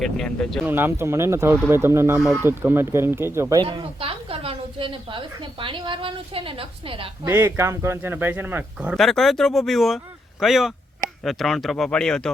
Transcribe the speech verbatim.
ની અંદર જેનું નામ તો મને નથી આવતું ભાઈ, તમને નામ આવતું તો કમેન્ટ કરીને કહેજો ભાઈ. કામ કરવાનું છે ને ભાવેશને પાણી વારવાનું છે ને નક્ષને રાખવાનું, બે કામ કરવાનું છે ને ભાઈ છે ને મારા ઘર. તારે કયો ત્રોપો પીવો? કયો? ત્રણ ત્રોપા પડ્યો હતો.